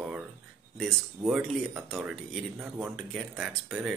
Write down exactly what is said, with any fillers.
or this worldly authority. He did not want to get that spirit